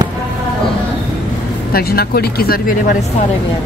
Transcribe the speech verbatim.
Takže na kolíky za dvě devadesát devět.